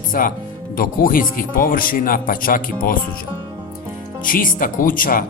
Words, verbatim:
do kuhinskih površina pa čak i posuđa. Čista kuća